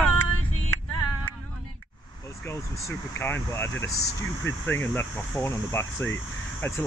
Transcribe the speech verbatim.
Those girls were super kind, but I did a stupid thing and left my phone on the back seat. I had to